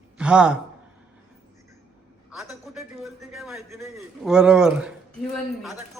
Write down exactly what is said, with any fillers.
हा आता कुठे ठेवल ते काय माहिती नाही. बरोबर. आता